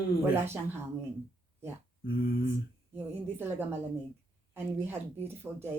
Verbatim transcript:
Wala siyang hangin. Yeah. Mm. Yung hindi talaga malamig. And we had beautiful day.